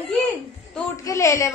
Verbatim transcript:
तो उठ के ले ले।